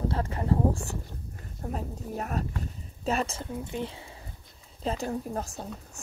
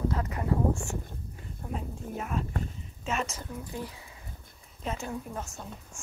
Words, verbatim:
und hat kein Haus. Da meinten die, ja, der hat irgendwie, der hat irgendwie noch so ein,